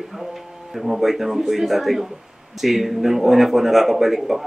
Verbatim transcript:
Mabait naman po yung tatay ko po. Kasi nung una po nakakabalik pa